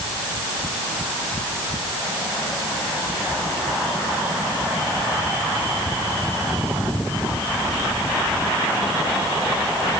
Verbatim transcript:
(no speech)